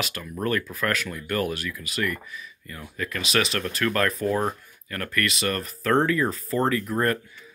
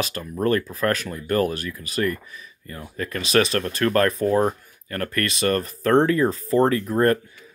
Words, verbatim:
custom, really professionally built, as you can see. You know, it consists of a two by four and a piece of thirty or forty grit